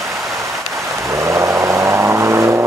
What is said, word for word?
(no speech)